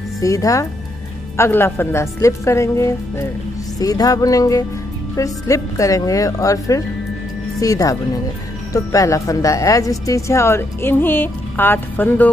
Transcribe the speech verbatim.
सीधा, अगला फंदा स्लिप करेंगे, फिर सीधा बुनेंगे, फिर स्लिप करेंगे और फिर सीधा बुनेंगे। तो पहला फंदा एज स्टिच है और इन्हीं आठ फंदों